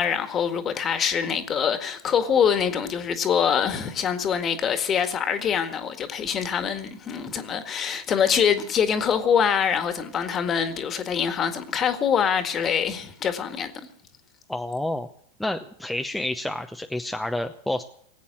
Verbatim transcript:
然后如果他是那个客户那种，就是做像做那个 C S R 这样的，我就培训他们，嗯，怎么怎么去接近客户啊，然后怎么帮他们，比如说在银行怎么开户啊之类这方面的。哦，那培训 H R 就是 H R 的 boss